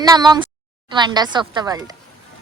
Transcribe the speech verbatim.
amongst wonders of the world.